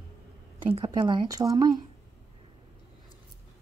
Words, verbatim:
Tem capelete lá, mãe?